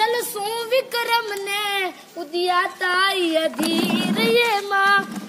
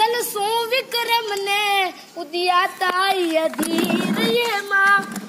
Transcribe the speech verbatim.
सो विक्रम ने उदिया ताई अधीर ये माँ